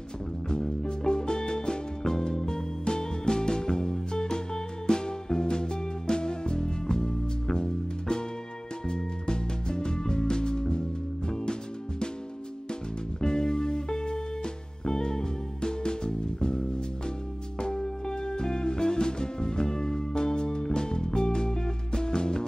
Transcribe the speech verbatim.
(no speech)